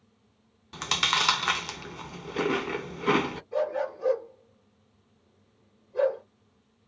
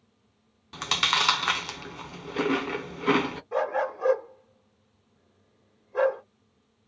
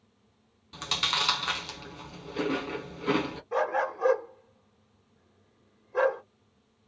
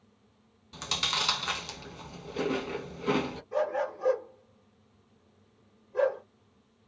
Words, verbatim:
(no speech)